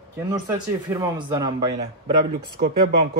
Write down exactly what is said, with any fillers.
Keyin Nursachiyev firmamizdan ham bayna. Brablyuskopiya, Bamko